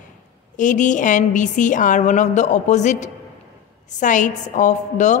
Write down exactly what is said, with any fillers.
A D and B C are one of the opposite sides of the